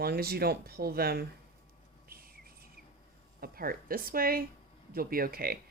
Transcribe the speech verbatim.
As long as you don't pull them apart this way, you'll be okay.